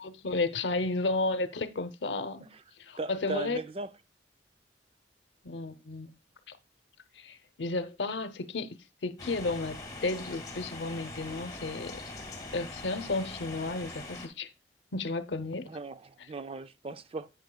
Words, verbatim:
entre les trahisons, les trucs comme ça. Moi, T'as, c'est t'as un vrai. exemple? Hmm. Je sais pas, ce qui, ce qui est dans ma tête le plus souvent maintenant, c'est euh, c'est un son chinois, je sais pas si tu, tu vas connaître. Non, non, je pense pas.